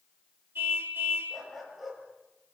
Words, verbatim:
(no speech)